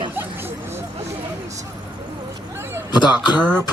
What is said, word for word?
부탁할